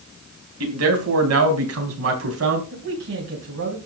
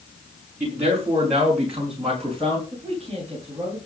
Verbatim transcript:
Therefore, now it becomes my profound, we can't get the road.